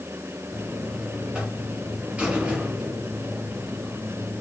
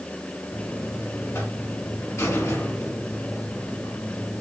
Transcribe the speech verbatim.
(no speech)